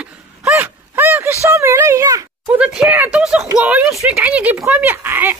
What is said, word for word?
哎呀，哎呀，给烧没了一下！我的天，都是火，我用水赶紧给泼灭！哎，